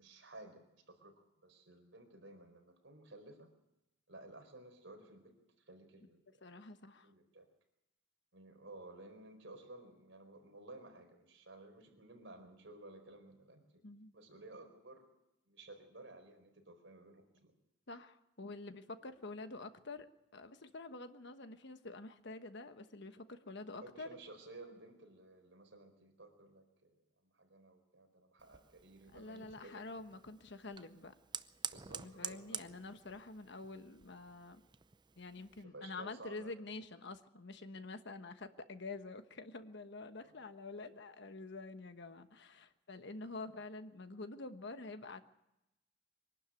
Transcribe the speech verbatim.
مش حاجة مش تفرقة، بس البنت دايمًا لمّا تكون مخلّفة، لأ الأحسن إن أنتِ تقعدي في البيت تخلّيكِ ال بصراحة صح. البيبي بتاعِك. يعني آه، لإن أنتِ أصلًا يعني و والله ما حاجة، مش ع مش بنمنع من شغل ولا كلام من ده، لأ أنتِ اهم. مسؤولية أكبر مش هتقدري عليها إن أنتِ توفّقي ما بينهم أصلًا. صح، واللي بيفكّر في ولاده أكتر آآ، بس بصراحة بغض النظر إن في ناس بتبقى محتاجة ده، بس اللي بيفكّر في ولاده ما بابقاش أنا أكتر الشخصية البنت ال اللي مثلًا تيجي تقعد تقول لك أهم حاجة أنا وبتاع، ده أنا باحقق كاريري وبابقى لا، لا، عايز لأ، كذا. حرام ما كنتش أخلِّف بقى، فاهمني؟ يعني أنا بصراحة من أول ما يعني ما يمكن بتبقاش أنا عملت ناقصة على resignation أصلًا، مش إن مثلًا أخدت إجازة والكلام ده، اللي هو داخلة على ولادة لأ resign يا جماعة، فلإن هو فعلًا مجهود جبار هيبقى ع